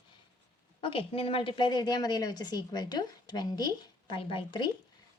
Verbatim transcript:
Okay, ഇനി multiply ചെയ്ത് എഴുതിയാൽ മതിയല്ലോ. Which is equal to twenty pi by three